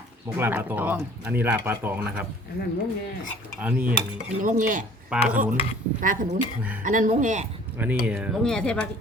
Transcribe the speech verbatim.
มกลาบปลาตองอันนี้ลาบปลาตองนะครับอันนั้นมกแง่อันนี้อันนี้มกแง่ปลาขนุนปลาขนุนอันนั้นมกแง่อันนี้มกแง่เทป